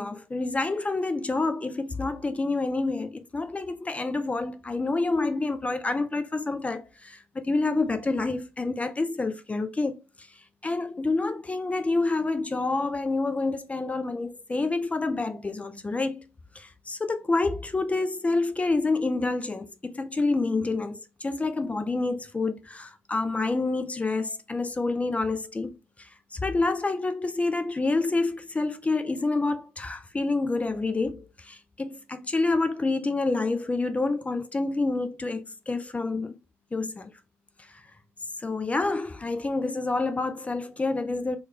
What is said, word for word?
off. Resign from that job if it's not taking you anywhere. It's not like it's the end of all. I know you might be employed, unemployed for some time, but you will have a better life, and that is self care. Okay. And do not think that you have a job and you are going to spend all money. Save it for the bad days also, right? So the quiet truth is self-care is an indulgence. It's actually maintenance. Just like a body needs food, a mind needs rest, and a soul needs honesty. So at last I got to say that real safe self-care isn't about feeling good every day. It's actually about creating a life where you don't constantly need to escape from yourself. So yeah, I think this is all about self-care. That is the